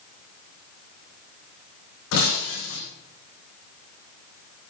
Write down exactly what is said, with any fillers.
(no speech)